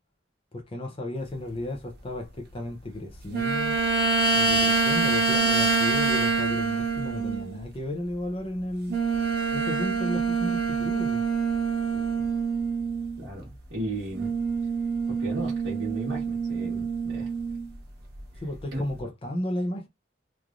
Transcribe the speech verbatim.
porque no sabía si en realidad eso estaba estrictamente creciendo. No tenía nada que ver en evaluar en el ese punto en la oficina. Claro, y porque no, estáis viendo imágenes. Sí, sí, pues estoy como cortando la imagen.